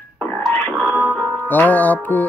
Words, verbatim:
आप